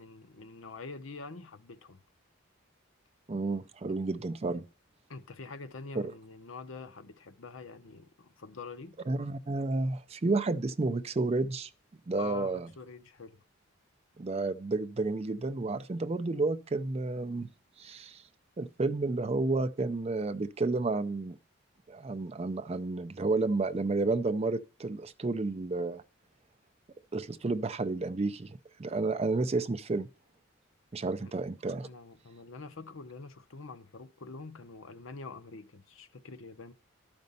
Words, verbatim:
من من النوعية دي يعني حبيتهم. امم حلوين جدا فعلا. انت في حاجة تانية من النوع ده حب- بتحبها يعني مفضلة ليك؟ آه في واحد اسمه هيكسو ريدج ده. اه، هاكسو ريج حلو. ده ده, ده جميل جدا. وعارف انت برضو اللي هو كان آم، الفيلم اللي هو كان آه، بيتكلم عن عن عن عن اللي هو لما لما اليابان دمرت الاسطول ال- الاسطول البحري الامريكي. انا انا ناسي اسم الفيلم. مش عارف انت انت انا انا اللي انا فاكره اللي انا شفتهم عن الحروب كلهم كانوا المانيا وامريكا، بس مش فاكر اليابان.